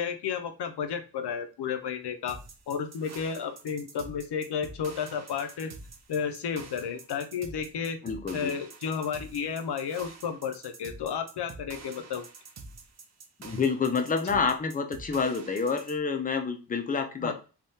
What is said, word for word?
है कि आप अपना बजट बनाएँ पूरे महीने का और उसमें के अपनी इनकम में से एक छोटा-सा पार्ट अ, सेव करें ताकि देखिए बिल्कुल, अ, बिल्कुल। जो हमारी ईएमआई है उसको हम भर सकें। तो आप क्या करेंगे मतलब? बिल्कुल, मतलब ना जी, आपने बहुत अच्छी बात बताई और मैं बिल बिल्कुल आपकी हाँ, बात